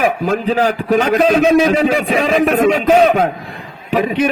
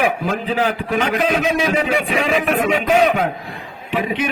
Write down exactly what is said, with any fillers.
ಮಂಜುನಾಥ್ ಆರಂಭಿಸಬೇಕು.